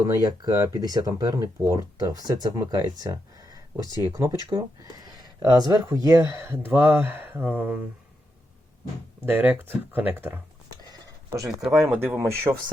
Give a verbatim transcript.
як п'ятдесят амперний порт. Все це вмикається ось цією кнопочкою. Зверху є два Direct коннектора. Тож відкриваємо, дивимося, що все